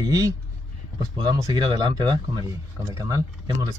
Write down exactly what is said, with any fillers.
y pues podamos seguir adelante, ¿verdad? Con el, con el canal. Ya nos